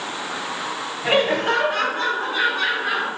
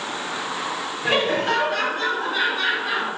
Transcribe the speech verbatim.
(no speech)